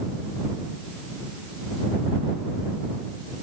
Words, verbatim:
(no speech)